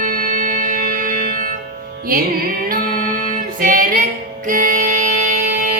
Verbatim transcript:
என்னும் செருக்கு